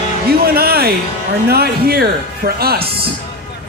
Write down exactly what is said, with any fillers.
You and I are not here for us.